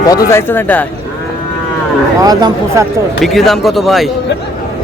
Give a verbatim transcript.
কত চাইছেন এটা? দাম পঁচাত্তর। বিক্রির দাম কত ভাই?